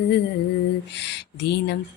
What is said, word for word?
தினம்